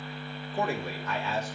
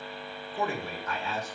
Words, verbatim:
Accordingly, I asked